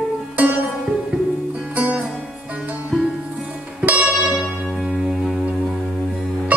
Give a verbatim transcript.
(no speech)